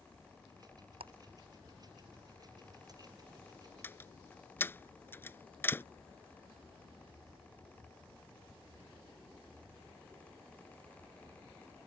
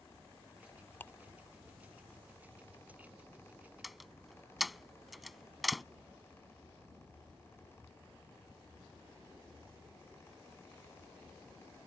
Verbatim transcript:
(no speech)